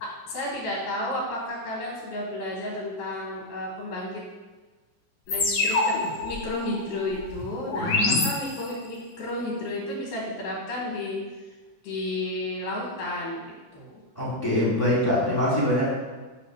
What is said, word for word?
Kak, saya tidak tahu apakah kalian sudah belajar tentang uh, pembangkit listrik mikrohidro itu. Nah, maka mikro, mikrohidro itu bisa diterapkan di di lautan gitu. Oke, baik Kak. Terima kasih banyak